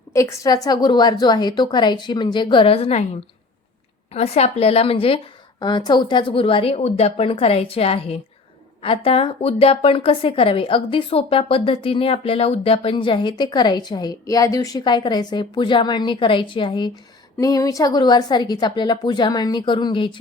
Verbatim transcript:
एक्स्ट्राचा गुरुवार जो आहे तो करायची म्हणजे गरज नाही. असे आपल्याला म्हणजे चौथ्याच गुरुवारी उद्यापन करायचे आहे. आता उद्यापन कसे करावे, अगदी सोप्या पद्धतीने आपल्याला उद्यापन जे आहे ते करायचे आहे. या दिवशी काय करायचं आहे, पूजा मांडणी करायची आहे. नेहमीच्या गुरुवार सारखीच आपल्याला पूजा मांडणी करून घ्यायची